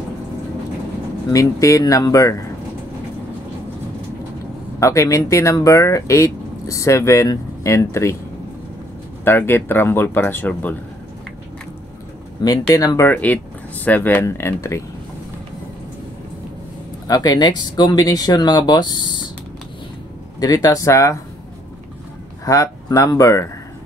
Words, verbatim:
maintain number. Okay, maintain number eight, seven, and three. Target rumble para sure ball. Maintain number eight, seven, and three. Okay, next combination mga boss. Dirita sa hot number.